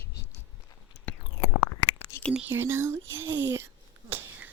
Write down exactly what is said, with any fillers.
You can hear now? Yay!